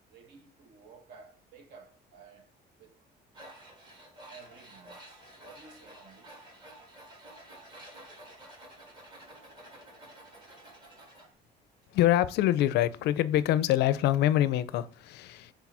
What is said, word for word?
ready to woke up, wake up uh, with every morning. What do you say on this? You're absolutely right. Cricket becomes a lifelong memory maker.